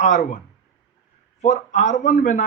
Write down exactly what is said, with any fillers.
R one. For R one, when